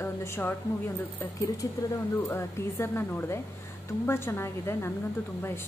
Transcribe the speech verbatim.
ಒಂದು short movie, ಒಂದು ಕಿರುಚಿತ್ರದ ಒಂದು ಟೀಸರ್ನ ನೋಡಿದೆ. ತುಂಬ ಚೆನ್ನಾಗಿದೆ, ನನಗಂತೂ ತುಂಬ ಇಷ್ಟ